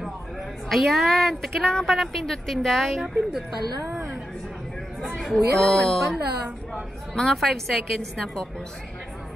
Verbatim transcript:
Ayan, kailangan palang pindutin, Day. Wala, pindot pala. O, yan oh, naman pala. Mga five seconds na focus.